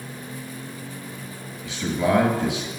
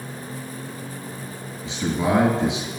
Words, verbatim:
He survived this